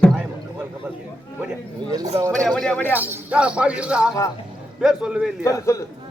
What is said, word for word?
பேர் சொல்லவே இல்லையா? சொல்லு சொல்லு.